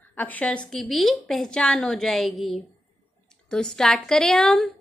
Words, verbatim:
अक्षर की भी पहचान हो जाएगी। तो स्टार्ट करें हम।